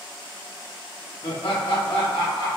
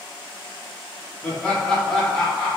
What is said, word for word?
(no speech)